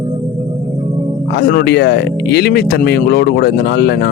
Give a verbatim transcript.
அதனுடைய எளிமைத்தன்மை உங்களோடு கூட இந்த நாளில் நான்